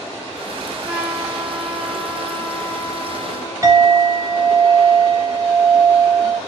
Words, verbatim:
(no speech)